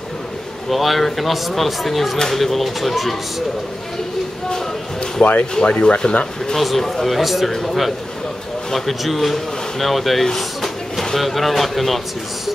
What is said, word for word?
Well, I reckon us Palestinians never live alongside Jews. Why? Why do you reckon that? Because of the history we've had. Like a Jew nowadays, they, they don't like the Nazis.